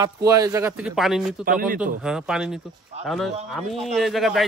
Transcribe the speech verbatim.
কুয়া এই জায়গা থেকে পানি নিত, তখন তো হ্যাঁ পানি নিত। আমি এই জায়গায়